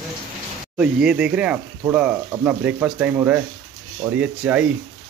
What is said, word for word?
तो ये देख रहे हैं आप, थोड़ा अपना ब्रेकफास्ट टाइम हो रहा है और ये चाय